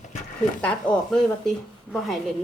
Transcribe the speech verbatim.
ถูกตัดออกเลยว่าติบ่ให้เล่น